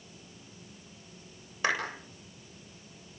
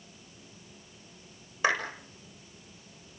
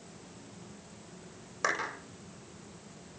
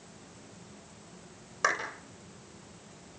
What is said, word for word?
(no speech)